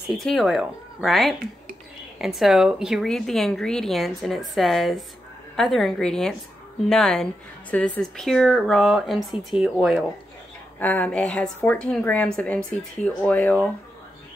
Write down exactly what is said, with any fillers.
C T oil, right? And so you read the ingredients and it says other ingredients, none. So this is pure raw M C T oil. Um, it has fourteen grams of M C T oil,